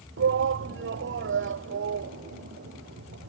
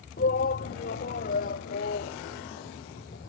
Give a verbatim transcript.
(no speech)